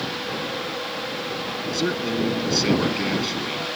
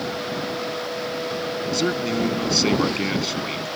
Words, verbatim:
Is there anything we want to say about gasoline?